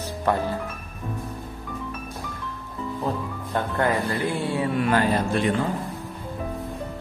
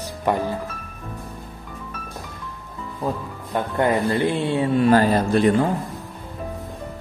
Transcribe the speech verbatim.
спальня. Вот такая длинная в длину.